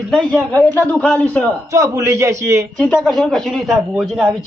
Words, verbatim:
એટલે એટલે તું ખાલી છે ચો ભૂલી જાય છે ચિંતા કરશો કશું નહીં થાય ભુવોજીને આવી